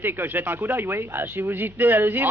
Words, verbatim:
Que je jette un coup d'œil, oui. Ah, si vous y tenez, allez-y.